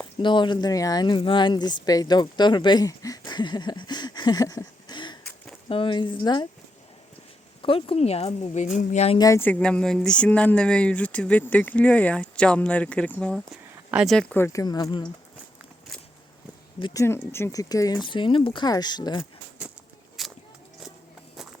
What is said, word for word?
Doğrudur yani mühendis bey, doktor bey. O yüzden korkum ya bu benim. Yani gerçekten böyle dışından da böyle rutubet dökülüyor ya, camları kırık falan. Acayip korkuyorum ben bundan. Bütün çünkü köyün suyunu bu karşılıyor.